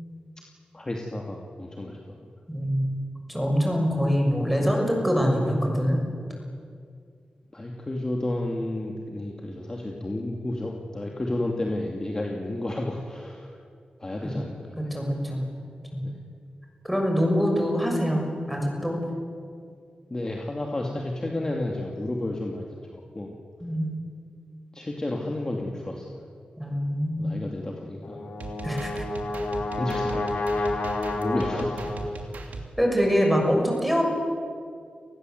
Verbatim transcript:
카리스마가 엄청나시더라고요. 음, 저 엄청 거의 뭐 레전드급 아니에요, 그분은? 마이클 조던이 그죠. 사실 농구죠. 마이클 조던 때문에 엔비에이가 있는 거라고 봐야 되지 않을까요? 그쵸, 그쵸. 네. 그러면 농구도 하세요, 아직도? 네, 하다가 사실 최근에는 제가 무릎을 좀 많이 다쳐갖고 음. 실제로 하는 건 좀 줄었어요. 음. 나이가 들다 보니까. 되게 막 엄청 뛰어